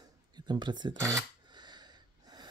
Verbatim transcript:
Я там процветаю.